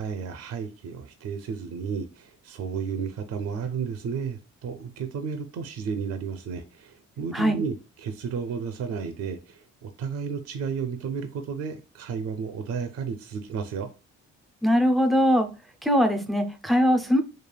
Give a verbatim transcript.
や背景を否定せずに、そういう見方もあるんですねと受け止めると自然になりますね。無理に結論を出さないで、お互いの違いを認めることで会話も穏やかに続きますよ。なるほど。今日はですね、会話をスム